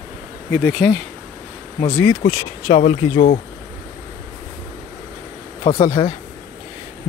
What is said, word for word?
ये देखें मज़ीद कुछ चावल की जो फसल है